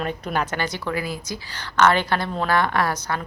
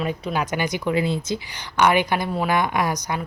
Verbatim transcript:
আমরা একটু নাচানাচি করে নিয়েছি। আর এখানে মোনা স্নান